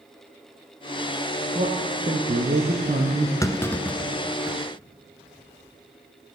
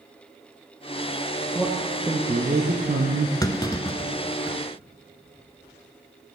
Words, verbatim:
Oh, thank you.